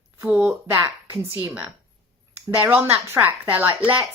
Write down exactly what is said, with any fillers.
for that consumer. They're on that track. They're like, let's